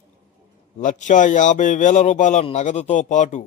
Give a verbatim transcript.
లక్ష యాభై వేల రూపాయల నగదుతో పాటు